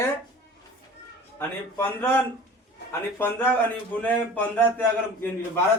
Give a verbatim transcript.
अनि पंद्रह अनि पंद्रह अनि बुने पंद्रह ते अगर बारह